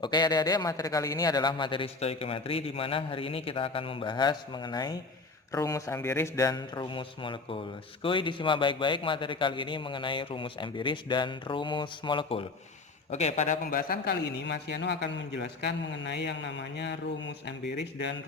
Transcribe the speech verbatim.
Oke adik-adik, materi kali ini adalah materi stoikiometri, di mana hari ini kita akan membahas mengenai rumus empiris dan rumus molekul. Skuy disimak baik-baik, materi kali ini mengenai rumus empiris dan rumus molekul. Oke, pada pembahasan kali ini Mas Yano akan menjelaskan mengenai yang namanya rumus empiris dan